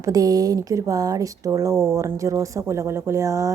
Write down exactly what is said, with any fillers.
അപ്പോൾ ദേ എനിക്കൊരുപാട് ഇഷ്ടമുള്ള ഓറഞ്ച് റോസ കൊല കൊല കൊലയാ